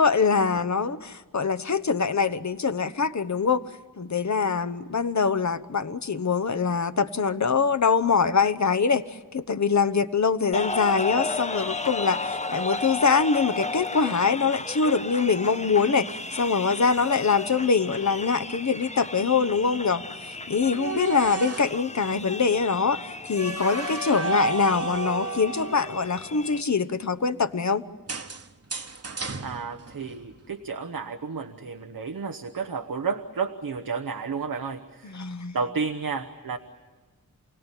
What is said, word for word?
Gọi là, nó, gọi là, hết trở ngại này lại đến trở ngại khác rồi, đúng không? Cảm thấy là ban đầu là bạn cũng chỉ muốn, gọi là, tập cho nó đỡ đau mỏi vai gáy này, kiểu, tại vì làm việc lâu thời gian dài á, xong rồi cuối cùng là lại muốn thư giãn nhưng mà cái kết quả ấy nó lại chưa được như mình mong muốn này, xong rồi ngoài ra nó lại làm cho mình, gọi là, ngại cái việc đi tập ấy hơn, đúng không nhỉ? Thế thì không biết là bên cạnh những cái vấn đề như đó thì có những cái trở ngại nào mà nó khiến cho bạn, gọi là, không duy trì được cái thói quen tập này không? À, thì cái trở ngại của mình thì mình nghĩ nó là sự kết hợp của rất rất nhiều trở ngại luôn á bạn ơi. Đầu tiên nha là